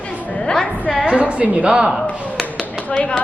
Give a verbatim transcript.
완스. 재석씨입니다. 네, 저희가